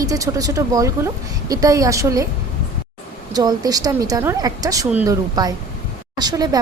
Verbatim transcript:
এই যে ছোট ছোট বলগুলো, এটাই আসলে জল তেষ্টা মেটানোর একটা সুন্দর উপায়। আসলে